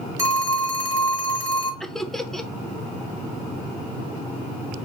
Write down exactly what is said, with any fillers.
(no speech)